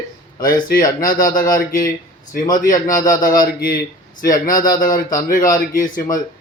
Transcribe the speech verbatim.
అలాగే శ్రీ అజ్ఞాదాత గారికి, శ్రీమతి అజ్ఞాదాత గారికి, శ్రీ అజ్ఞాదాత గారి తండ్రి గారికి, శ్రీమతి